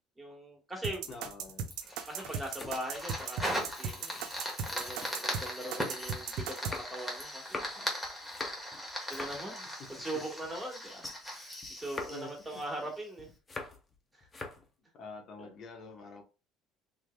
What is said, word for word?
Yung kasi Oo. kasi 'pag nasa bahay ka tsaka naglalaro ka din yung bigat ng katawan mo kasi ito na naman, pagsubok na naman, pagsubok na naman 'tong haharapin, eh. Nakakatamad nga 'no, parang